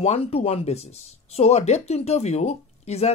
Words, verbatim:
one-to-one basis. So a depth interview is an